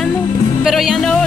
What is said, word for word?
Pero ya no